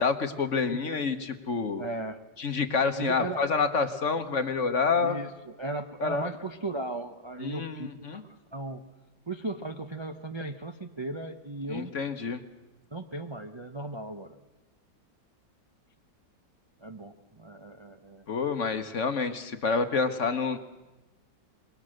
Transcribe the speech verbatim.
tava com esse probleminha e, tipo, é. te indicaram assim, ah, era... faz a natação que vai melhorar. Isso, era, era mais postural. Aí uhum. eu fiz natação. Por isso que eu falo que eu fiz natação minha infância inteira e eu Entendi. não tenho mais, é normal agora. É bom. É, é, é... Pô, mas realmente, se parar pra pensar no